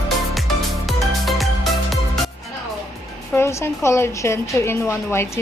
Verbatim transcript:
Frozen Collagen two in one Whitening